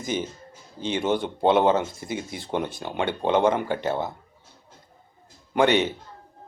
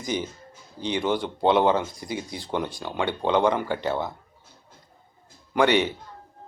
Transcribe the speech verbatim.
ఇది ఈరోజు పోలవరం స్థితికి తీసుకొని వచ్చినావు. మరి పోలవరం కట్టావా? మరి